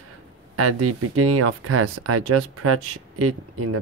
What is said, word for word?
At the beginning of class, I just patched it in the